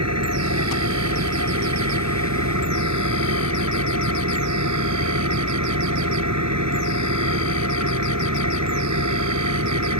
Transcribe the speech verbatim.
(no speech)